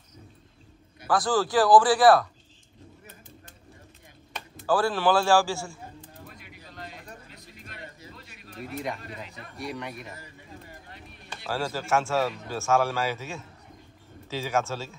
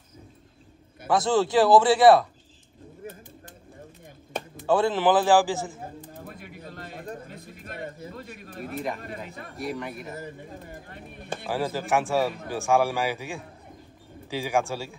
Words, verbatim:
मासु के ओब्रियो क्या ओब्रियो मलाई ल्याऊ बेसरी होइन त्यो कान्छा सालाले मागेको थियो कि त्यही चाहिँ कान्छाले कि